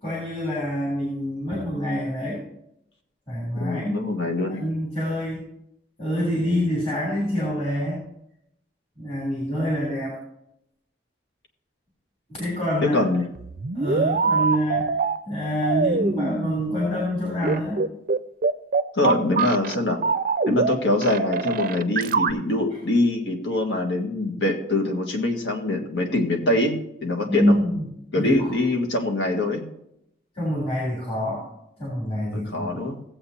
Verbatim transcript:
coi như là mình mất một ngày đấy, thoải mái, mất một ngày luôn, ăn chơi, ừ thì đi từ sáng đến chiều về, à, nghỉ ngơi là đẹp. Thế còn thế còn ừ, còn à, những bạn còn quan tâm chỗ nào nữa? Tôi hỏi nếu mà xem nào, nếu mà tôi kéo dài ngày theo một ngày đi thì đi, đi cái tour mà đến về từ thành phố Hồ Chí Minh sang miền mấy tỉnh miền Tây ấy, thì nó có tiền không? Kiểu đi đi trong một ngày thôi ấy. Trong một ngày thì khó, trong một ngày thì khó đúng không?